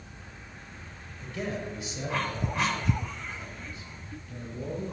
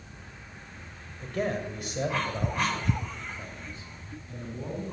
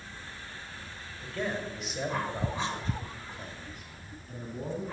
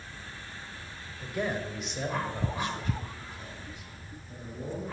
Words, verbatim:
Again, we set develop structural plans that are woven